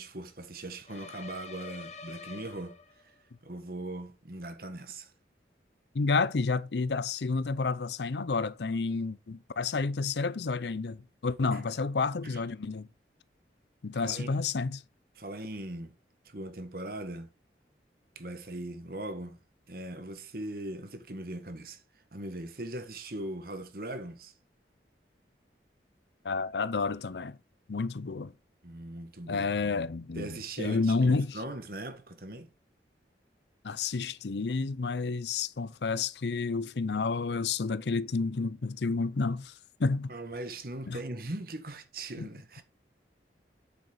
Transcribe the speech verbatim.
esforço pra assistir. Acho que quando acabar agora Black Mirror, eu vou engatar nessa. Engate, já, e a segunda temporada tá saindo agora. Tem, vai sair o terceiro episódio ainda. Ou não, vai sair o quarto episódio ainda. Então é Falar super em, recente. falar em segunda temporada, que vai sair logo, é, você. Não sei porque me veio a cabeça. A me veio. Você já assistiu House of Dragons? Ah, adoro também. Muito boa. Muito boa. É, Você assistia eu não Game of Thrones na época também? assisti, mas confesso que o final eu sou daquele time que não curtiu muito, não. Ah, mas não tem nem que curtir, né?